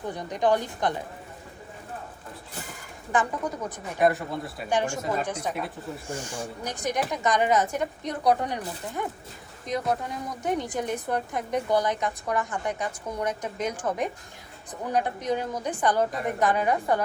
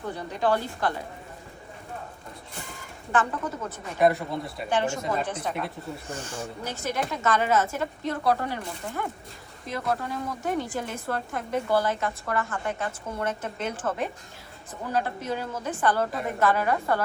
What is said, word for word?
পর্যন্ত। এটা olive colour. দামটা কত পড়ছে ভাই? তেরোশো পঞ্চাশ টাকা। তেরোশো পঞ্চাশ টাকা থেকে চল্লিশ পর্যন্ত হবে। নেক্সট এটা একটা গারারা আছে, এটা পিওর কটনের মধ্যে, হ্যাঁ পিওর কটনের মধ্যে, নিচে লেস ওয়ার্ক থাকবে, গলায় কাজ করা, হাতায় কাজ, কোমরে একটা বেল্ট হবে। ওনাটা পিওরের মধ্যে, সালোয়ারটা হবে গারারা।